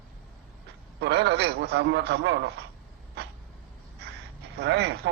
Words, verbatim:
ตัวไหนล่ะเด็กกูทำมาทำแล้วเนาะตัวไหน